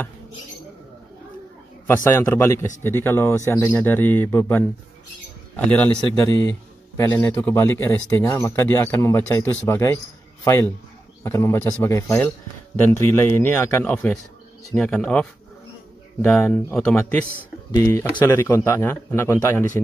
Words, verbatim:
fasa yang terbalik guys. Jadi kalau seandainya dari beban aliran listrik dari P L N itu kebalik R S T nya, maka dia akan membaca itu sebagai file, akan membaca sebagai file, dan relay ini akan off guys. Sini akan off, dan otomatis di auxiliary kontaknya, anak kontak yang di sini